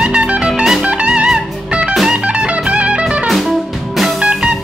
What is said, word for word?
(no speech)